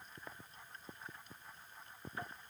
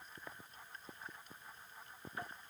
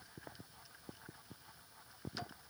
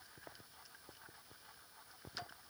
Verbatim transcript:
(no speech)